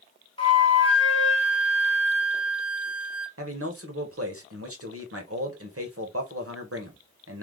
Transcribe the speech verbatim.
Having no suitable place in which to leave my old and faithful buffalo hunter Brigham,